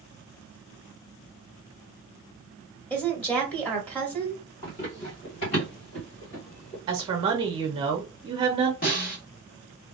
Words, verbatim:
Isn't Jappy our cousin? As for money, you know, you have nothing.